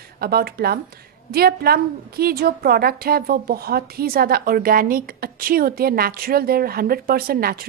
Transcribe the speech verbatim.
About plum. Dear plum की जो product है वो बहुत ही ज़्यादा ऑर्गेनिक अच्छी होती है, natural, there hundred percent natural